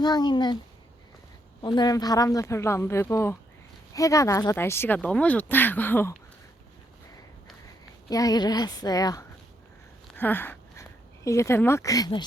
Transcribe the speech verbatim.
상이는 오늘은 바람도 별로 안 불고 해가 나서 날씨가 너무 좋다고 이야기를 했어요. 아, 이게 덴마크의 날씨.